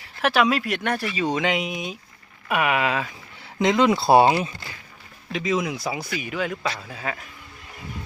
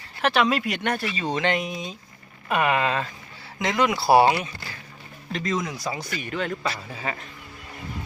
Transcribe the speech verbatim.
ถ้าจำไม่ผิดน่าจะอยู่ในอ่าในรุ่นของ ดับเบิลยู หนึ่งสองสี่ ด้วยหรือเปล่านะฮะ